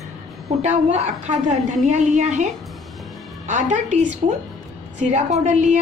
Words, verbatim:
कुटा हुआ अक्खा धनिया लिया है, आधा टीस्पून जीरा पाउडर लिया